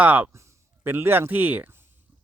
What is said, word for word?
ก็เป็นเรื่องที่